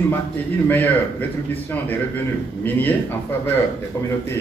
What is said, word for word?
et une meilleure rétribution des revenus miniers en faveur des communautés